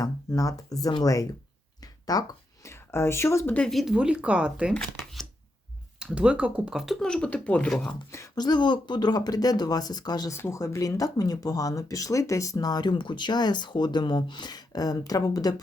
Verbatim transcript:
над землею. Так? Що вас буде відволікати? Двойка кубків. Тут може бути подруга. Можливо, подруга прийде до вас і скаже, слухай, блін, так мені погано, пішли десь на рюмку чая, сходимо, треба буде